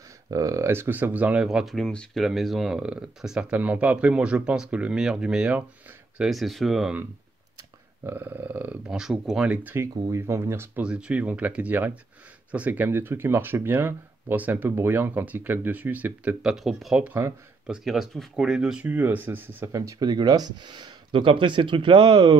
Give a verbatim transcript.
Euh, est-ce que ça vous enlèvera tous les moustiques de la maison? euh, Très certainement pas. Après, moi, je pense que le meilleur du meilleur, vous savez, c'est ceux euh, euh, branchés au courant électrique où ils vont venir se poser dessus, ils vont claquer direct. Ça, c'est quand même des trucs qui marchent bien. Bon, c'est un peu bruyant quand ils claquent dessus, c'est peut-être pas trop propre, hein, parce qu'ils restent tous collés dessus, ça, ça fait un petit peu dégueulasse. Donc après ces trucs-là, euh,